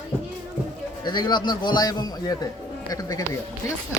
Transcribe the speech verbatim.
এই যেগুলো আপনার গলা এবং ইয়েতে একটা দেখে দিই, ঠিক আছে?